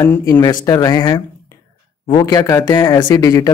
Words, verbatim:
investor रहे हैं वो क्या कहते हैं, ऐसी डिजिटल